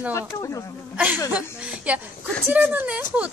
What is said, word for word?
のいやこちらのね方